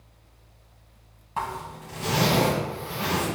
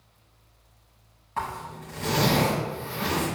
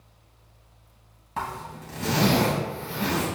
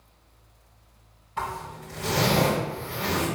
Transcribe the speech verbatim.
(no speech)